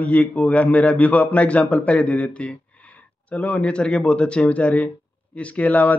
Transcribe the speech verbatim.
ये होगा मेरा भी, वो अपना एग्जाम्पल पहले दे देती है। चलो नेचर के बहुत अच्छे हैं बेचारे। इसके अलावा